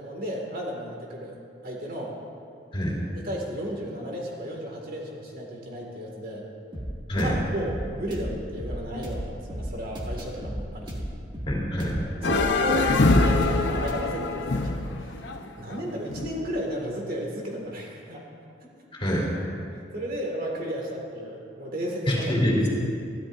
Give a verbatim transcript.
ほんで、ラダーになってくる相手の、はい、に対してよんじゅうなな連勝かよんじゅうはち連勝しないといけないっていうやつで、はい、もう無理だろっていうのがないわけですよね。それは会社とかもあるし。何年だろう、いちねんくらいなんかずっとやり続けたんだね。はい。それで、まあ、クリアしたっていう、もう伝説の